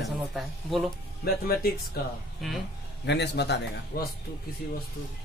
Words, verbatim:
होता है, बोलो। मैथमेटिक्स का गणेश बता देगा। वस्तु, किसी वस्तु